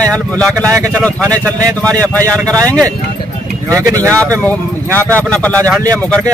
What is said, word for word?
यहाँ बुला के लाया कि चलो थाने चल रहे हैं, तुम्हारी एफ आई आर कराएंगे, लेकिन यहाँ पे यहाँ पे अपना पल्ला झाड़ लिया मुकर के।